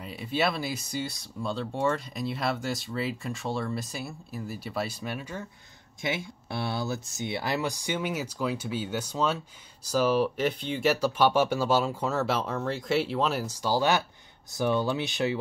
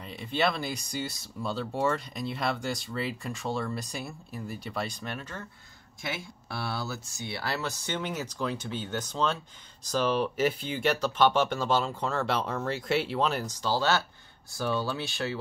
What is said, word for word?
If you have an ASUS motherboard and you have this RAID controller missing in the device manager, okay, uh, let's see, I'm assuming it's going to be this one. So if you get the pop-up in the bottom corner about Armoury Crate, you want to install that. So let me show you